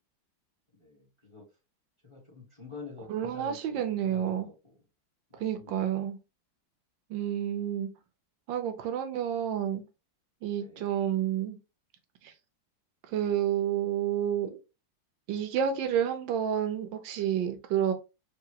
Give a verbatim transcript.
네. 그래서 제가 좀 중간에서 더 잘 못하는 것 곤란하시겠네요. 같고 맞습니다. 그니까요. 음. 아이고 그러면 이 네. 좀 그 이야기를 한번 혹시 그렇